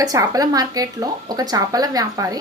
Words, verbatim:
చేపల మార్కెట్లో ఒక చేపల వ్యాపారి